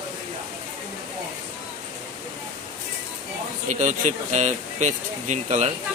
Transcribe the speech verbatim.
এটা হচ্ছে paste green colour.